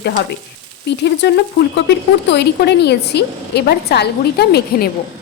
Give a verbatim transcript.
দিতে হবে। পিঠের জন্য ফুলকপির পুর তৈরি করে নিয়েছি, এবার চাল গুঁড়িটা মেখে নেব।